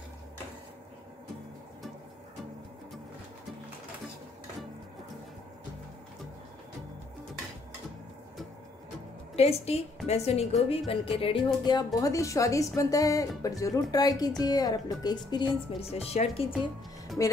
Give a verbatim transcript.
Tasty बेसनी गोभी बनके ready हो गया। बहुत ही स्वादिष्ट बनता है, पर ज़रूर ट्राई कीजिए और आप लोग के एक्सपीरियंस मेरे साथ शेयर कीजिए। मेरा